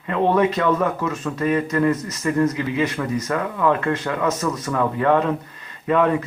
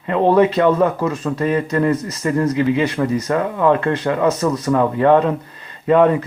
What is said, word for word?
He, ola ki Allah korusun T Y T'niz istediğiniz gibi geçmediyse arkadaşlar asıl sınav yarın. Yarın